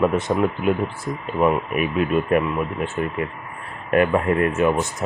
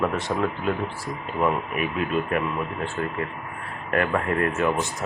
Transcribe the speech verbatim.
আপনাদের সামনে তুলে ধরছি এবং এই ভিডিওতে আমি মদিনা শরীফের বাইরে যে অবস্থা